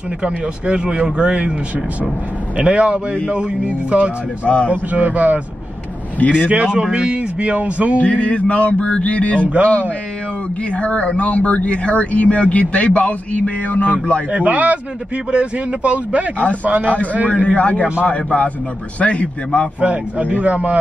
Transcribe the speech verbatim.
when it comes to your schedule, your grades and shit. So, and they always know who you need to talk to. So focus your advisor. Get his schedule number, meetings, be on Zoom. Get his number, get his email, get her number, get her email, get they boss email number. Like advisement to people that's hitting the folks back. I, I swear, nigga, I got my advisor number saved in my phone. Facts, I do got my